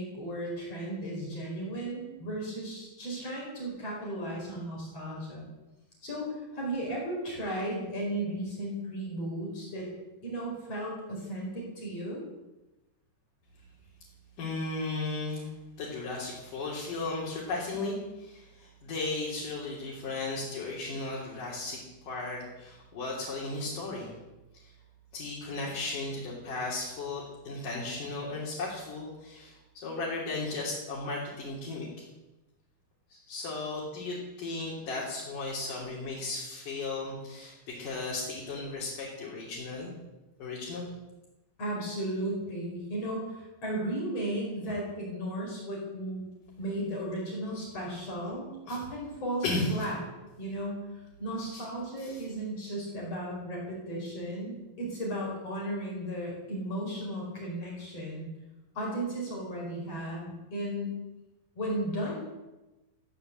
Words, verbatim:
or trend is genuine versus just trying to capitalize on nostalgia. So, have you ever tried any recent reboots that, you know, felt authentic to you? Mm, the Jurassic World film, surprisingly, they really reference the original Jurassic Park while telling his story. The connection to the past felt intentional and respectful, so rather than just a marketing gimmick. So, do you think that's why some remakes fail because they don't respect the original? Original? Absolutely. You know, a remake that ignores what m- made the original special often falls flat. You know, nostalgia isn't just about repetition, it's about honoring the emotional connection audiences already have. And when done